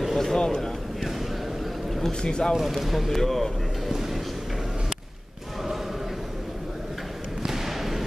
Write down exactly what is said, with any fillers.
That's all. Bookings out on the company.